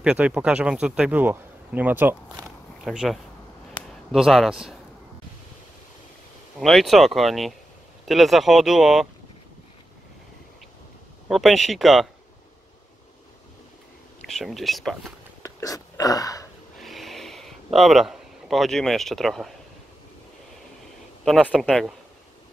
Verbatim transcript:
to i pokażę wam, co tutaj było. Nie ma co. Także do zaraz. No i co, kochani? Tyle zachodu o o pęsika. Jeszcze gdzieś spadł. Dobra, pochodzimy jeszcze trochę. Do następnego.